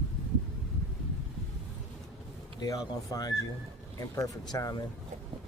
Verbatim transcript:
They all gonna find you in perfect timing.